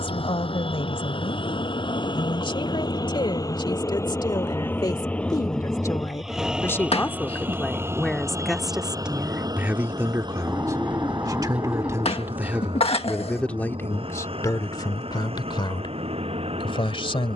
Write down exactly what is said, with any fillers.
From all her ladies awake, and when she heard the tune, she stood still and her face beamed with joy, for she also could play Where's Augustus Dear? Heavy thunderclouds. She turned her attention to the heavens, where the vivid lightnings darted from cloud to cloud, to flash silently